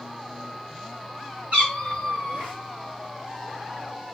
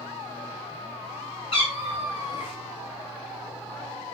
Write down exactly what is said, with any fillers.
(no speech)